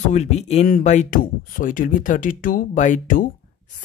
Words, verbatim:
So will be n by two. So it will be thirty-two by two